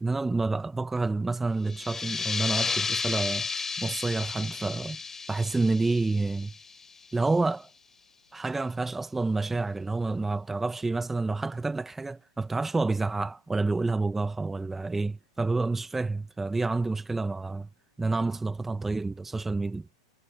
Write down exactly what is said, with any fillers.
ان انا ما ب- بكره مثلا التشاتنج او ان انا اكتب رساله نصيه لحد، فبحس ان دي اللي هو حاجه ما فيهاش اصلا مشاعر، اللي هو ما ما بتعرفش مثلا لو حد كتب لك حاجه ما بتعرفش هو بيزعق ولا بيقولها بوجاحه ولا ايه، فببقى مش فاهم. فدي عندي مشكله مع ان انا اعمل صداقات عن طريق السوشيال ميديا.